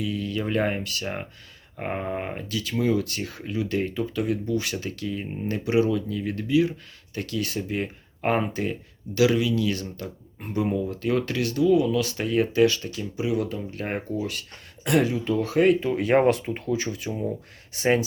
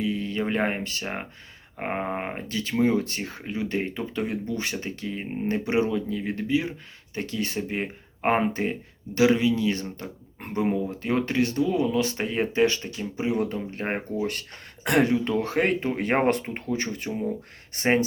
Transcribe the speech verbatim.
являємося дітьми оцих людей. Тобто відбувся такий неприродній відбір, такий собі антидарвінізм, так би мовити. І от Різдво, воно стає теж таким приводом для якогось лютого хейту. Я вас тут хочу в цьому сенсі